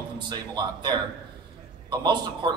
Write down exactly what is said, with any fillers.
help them save a lot there. But most important,